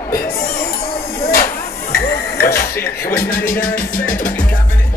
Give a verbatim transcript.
But shit, it was ninety-nine cents.